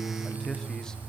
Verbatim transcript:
activities